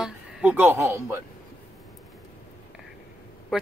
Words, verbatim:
We'll go home, but...